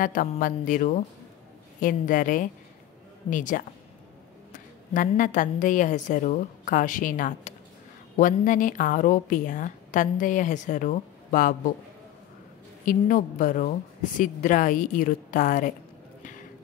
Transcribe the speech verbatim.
ತಮ್ಮಂದಿರು ಎಂದರೆ ನಿಜ. ನನ್ನ ತಂದೆಯ ಹೆಸರು ಕಾಶಿನಾಥ್. ಒಂದನೇ ಆರೋಪಿಯ ತಂದೆಯ ಹೆಸರು ಬಾಬು. ಇನ್ನೊಬ್ಬರು ಸಿದ್ರಾಯಿ ಇರುತ್ತಾರೆ.